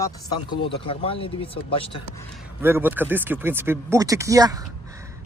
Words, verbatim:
Стан колодок нормальний, дивіться, от бачите, вироботка дисків, в принципі, буртик є,